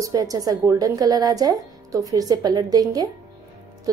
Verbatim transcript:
उस पर अच्छा सा गोल्डन कलर आ जाए तो फिर से पलट देंगे। तो